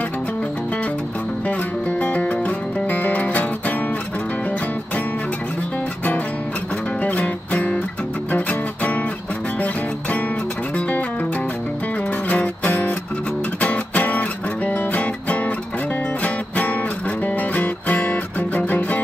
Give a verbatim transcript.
(no speech)